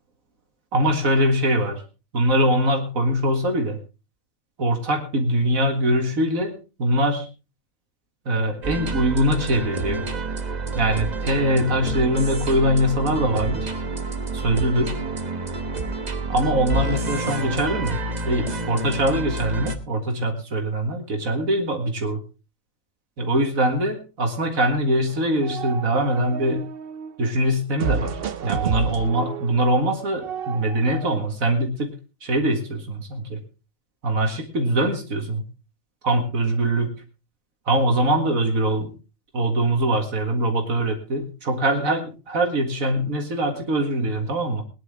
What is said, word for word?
Ama şöyle bir şey var. Bunları onlar koymuş olsa bile ortak bir dünya görüşüyle bunlar e, en uyguna çevriliyor. Yani T taş devrinde koyulan yasalar da vardır. Sözlüdür. Ama onlar mesela şu an geçerli mi? Değil. Orta çağda geçerli mi? Orta çağda söylenenler geçerli değil birçoğu. E, o yüzden de aslında kendini geliştire geliştire devam eden bir düşünce sistemi de var. Yani bunlar olma, bunlar olmazsa medeniyet olmaz. Sen bir tık şey de istiyorsun sanki. Anarşik bir düzen istiyorsun. Tam özgürlük. Tamam, o zaman da özgür ol, olduğumuzu varsayalım. Robot öğretti. Çok her her her yetişen nesil artık özgür diyelim, tamam mı?